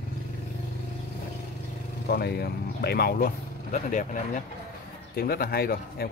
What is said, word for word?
Con này bảy màu luôn, rất là đẹp anh em nhé, tiếng rất là hay rồi. Em